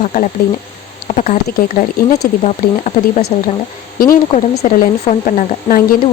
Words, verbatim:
பார்க்கல அப்படின்னு. அப்போ கார்த்திக் கேட்குறாரு, என்னாச்சு தீபா அப்படின்னு. அப்போ தீபா சொல்கிறாங்க, இனி எனக்கு உடம்பு சரியில்லைன்னு ஃபோன் பண்ணாங்க, நான் இங்கேருந்து